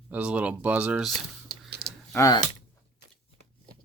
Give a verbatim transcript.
Those little buzzers. All right.